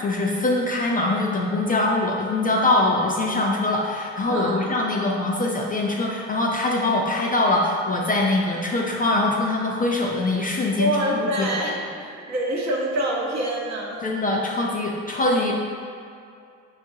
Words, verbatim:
就是分开嘛，然后就等公交，然后我的公交到了，我就先上车了，然后我就嗯。上那个黄色小电车，然后他就帮我拍到了我在那个车窗，然后冲他们挥手的那一瞬间，超哇级好。塞，人生照片呐。真的超级超级